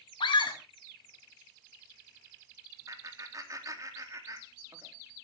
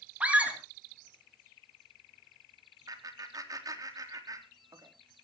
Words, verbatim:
Okay.